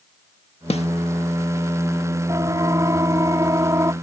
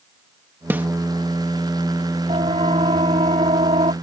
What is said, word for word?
(no speech)